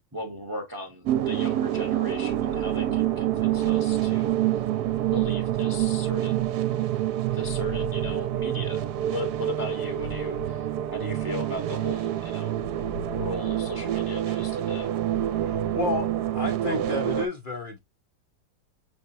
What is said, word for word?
what will work on the younger generation and how they can convince us to believe this certain, this certain, you know, media. What, what about you? What do you, how do you feel about the whole, you know, role of social media in this today? Well, I think that it is very